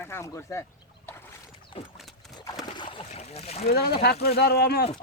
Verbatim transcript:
কাম করছে ভাগ করে দেওয়ার